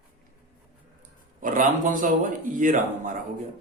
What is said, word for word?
और राम कौन सा हुआ, ये राम हमारा हो गया।